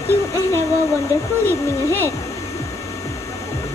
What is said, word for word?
you and have a wonderful evening ahead.